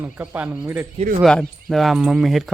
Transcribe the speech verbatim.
કપાનું મુહૂર્ત કર્યું આમ મમ્મી હેઠ